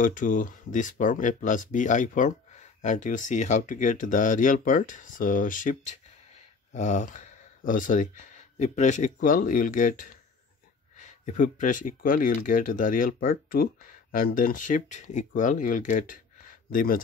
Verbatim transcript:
Go to this form, A plus B I form, and you see how to get the real part. So shift uh, oh sorry if press equal, you will get if you press equal you will get the real part two, and then shift equal you will get the image.